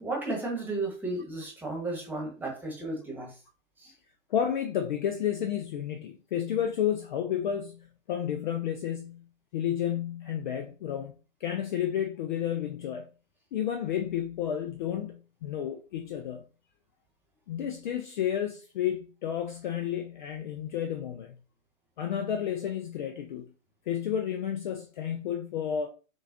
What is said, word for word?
What lessons do you feel is the strongest one that festivals give us? For me, the biggest lesson is unity. Festival shows how people from different places, religion, and background can celebrate together with joy. Even when people don't know each other, they still share sweet talks kindly and enjoy the moment. Another lesson is gratitude. Festival reminds us thankful for